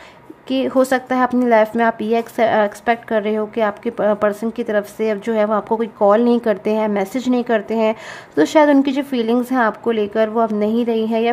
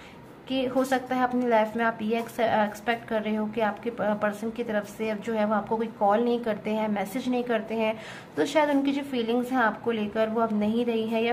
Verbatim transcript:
कि हो सकता है अपनी लाइफ में आप ये एक्सपेक्ट कर रहे हो कि आपके पर्सन की तरफ से जो है वो आपको कोई कॉल नहीं करते हैं, मैसेज नहीं करते हैं, तो शायद उनकी जो फीलिंग्स हैं आपको लेकर वो अब नहीं रही है, या